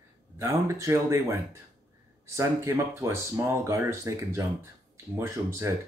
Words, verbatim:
Down the trail they went. Sun came up to a small garter snake and jumped. Mushroom said,